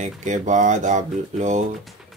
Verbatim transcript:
के बाद आप लोग